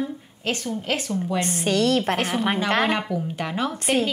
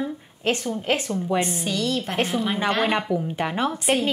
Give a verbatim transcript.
es un, es un buen, sí, para es una buena punta, ¿no? Sí.